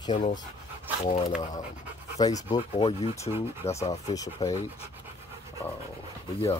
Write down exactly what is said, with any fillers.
Kennels on um, Facebook or YouTube. That's our official page. Uh, but yeah,